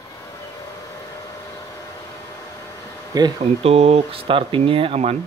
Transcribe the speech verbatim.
Oke, untuk startingnya aman.